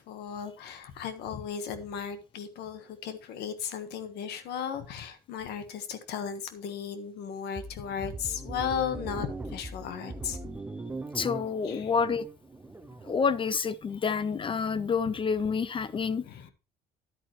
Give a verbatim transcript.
Well, I've always admired people who can create something visual. My artistic talents lean more towards, well, not visual arts. So what it what is it then? Uh, don't leave me hanging.